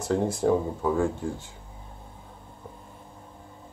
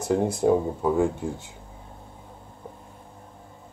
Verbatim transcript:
Nic nie mogę powiedzieć.